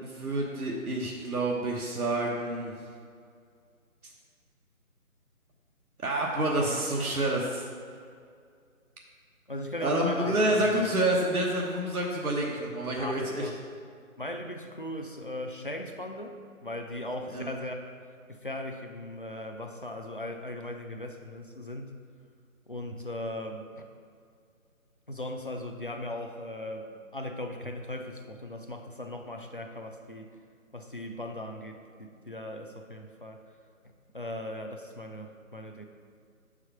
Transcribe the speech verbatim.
würde ich, glaube ich, sagen... Ah, boah, das ist so schwer, das... Also ich kann ja... Also, sagen, sag du zuerst, in der Zeit, wo du sagst, überlegen können, aber ich habe jetzt nicht... Meine Lieblingscrew ist äh, Shanks Bande, weil die auch ja. sehr, sehr gefährlich im äh, Wasser, also all, allgemein in den Gewässern sind. Und äh, sonst, also die haben ja auch äh, alle, glaube ich, keine Teufelsfrucht und das macht es dann nochmal stärker, was die, was die Bande angeht, die, die da ist auf jeden Fall. Äh, ja, das ist meine, meine Ding.